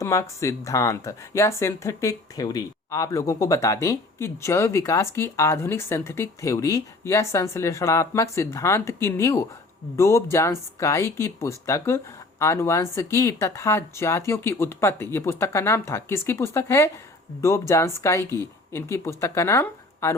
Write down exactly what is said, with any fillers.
वर्णनात्मक सिद्धांत या सिंथेटिक थ्योरी। आप लोगों को बता दें कि जैव विकास की आधुनिक सिंथेटिक थ्योरी या संश्लेषणात्मक सिद्धांत की नींव डोबझांस्की की पुस्तक आनुवंशिकी तथा जातियों की उत्पत्ति, ये पुस्तक का नाम था। किसकी पुस्तक है? डोबझांस्की की। इनकी पुस्तक का नाम